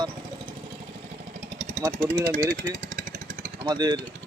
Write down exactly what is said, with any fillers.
আমার কর্মীরা মেরেছে, আমাদের